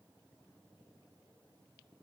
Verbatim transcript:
(no speech)